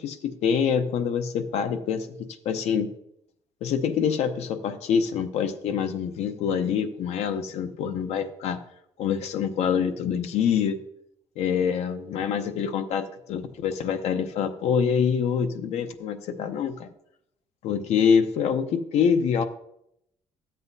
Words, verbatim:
que tem é quando você para e pensa que, tipo assim, você tem que deixar a pessoa partir, você não pode ter mais um vínculo ali com ela, você não, porra, não vai ficar conversando com ela ali todo dia, é, não é mais aquele contato que, tu, que você vai estar ali e falar, pô, e aí, oi, tudo bem, como é que você tá? Não, cara, porque foi algo que teve,